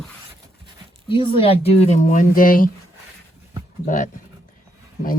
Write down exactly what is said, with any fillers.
Usually I do it in one day, but my